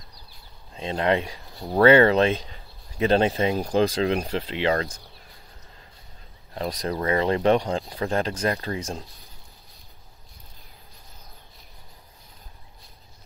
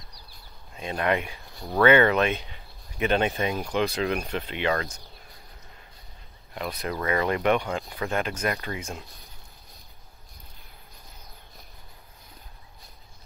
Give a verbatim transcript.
and I rarely get anything closer than fifty yards. I also rarely bow hunt for that exact reason.